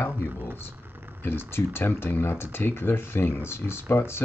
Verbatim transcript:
valuables. It is too tempting not to take their things. You spot